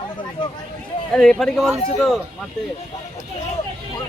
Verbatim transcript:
রেফারিকে বল দিচ্ছে তো মারতে।